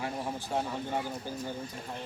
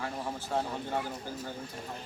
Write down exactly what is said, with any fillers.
Muhammad sallallahu alaihi wasallam